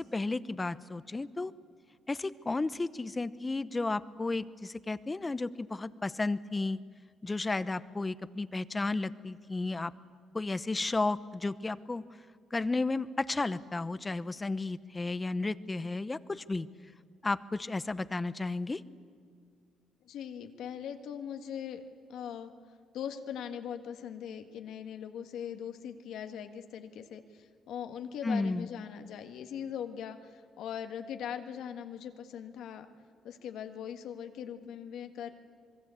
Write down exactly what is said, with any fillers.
पहले की बात सोचें तो ऐसी कौन-सी चीज़ें थी जो आपको एक जिसे कहते हैं ना जो कि बहुत पसंद थी, जो शायद आपको एक अपनी पहचान लगती थी, आप कोई ऐसे शौक जो कि आपको करने में अच्छा लगता हो, चाहे वो संगीत है या नृत्य है या कुछ भी? आप कुछ ऐसा बताना चाहेंगे? जी, पहले तो मुझे अ, दोस्त बनाने बहुत पसंद है कि नए-नए लोगों से दोस्ती किया जाए किस तरीके से अ, उनके बारे में हुँ। जाना जाए, ये चीज़ हो गया। और गिटार बजाना मुझे पसंद था, उसके बाद वॉइस ओवर के रूप में मैं कर